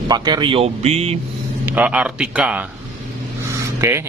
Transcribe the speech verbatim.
pakai Ryobi uh, Artika. Oke,